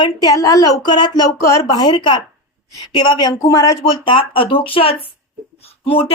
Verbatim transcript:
पण त्याला लवकरात लवकर बाहेर काढ. तेव्हा व्यंकू महाराज बोलतात, अधोक्षज मोठ्या